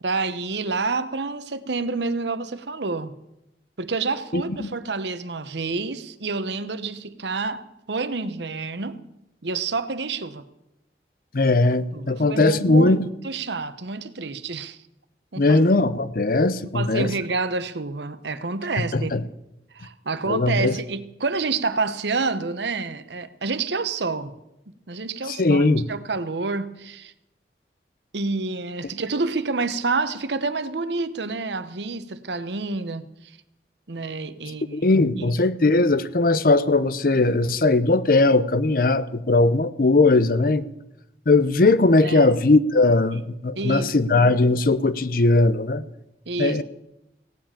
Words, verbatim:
Para ir lá para setembro mesmo, igual você falou. Porque eu já fui para Uhum. Fortaleza uma vez e eu lembro de ficar, foi no inverno e eu só peguei chuva. É, Foi acontece muito. muito chato, muito triste. Um É, passeio, não, acontece, um passeio acontece. regado à chuva. É, acontece. Acontece. Exatamente. E quando a gente está passeando, né, é, a gente quer o sol. A gente quer o sol, a gente quer o Sim, calor. E porque tudo fica mais fácil, fica até mais bonito, né? A vista fica linda, né? E, sim, com e- certeza. Fica mais fácil para você sair do hotel, caminhar, procurar alguma coisa, né? Ver como é que é a vida na isso, cidade, no seu cotidiano, né? isso.